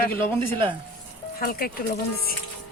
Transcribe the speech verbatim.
লবণ দিছিলা? হালকা একটু লবণ দিছি।